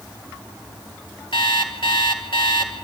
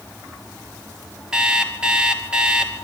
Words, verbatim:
(no speech)